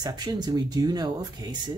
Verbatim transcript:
exceptions, and we do know of cases